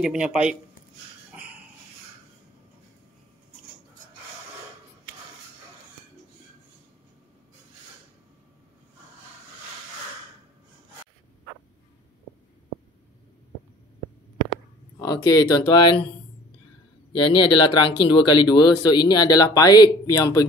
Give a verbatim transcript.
dia punya pipe. Okey tuan-tuan, yang ni adalah trunking dua kali dua. So ini adalah pipe yang pergi